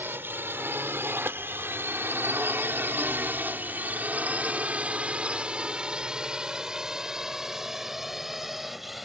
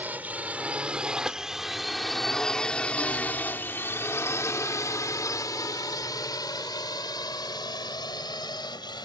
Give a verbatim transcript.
(no speech)